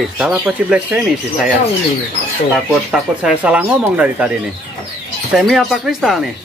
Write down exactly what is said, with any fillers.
Salah apa sih Black Semi sih saya? Takut takut saya salah ngomong dari tadi nih. Semi apa kristal nih?